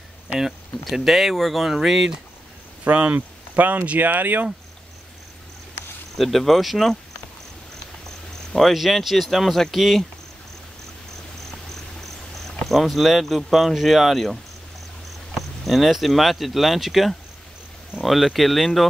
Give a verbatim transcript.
And today we're going to read from Pão the devotional. Oi, gente, estamos aqui. Vamos ler do Pão Diário. En este Mata Atlântica. Olha que lindo.